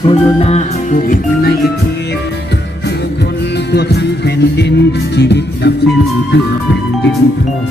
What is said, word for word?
โคโรนาโควิดในอีกทีผู้คนทั่วทั้งแผ่นดินชีวิตดับสิ้นเพื่อแผ่นดินพ่อ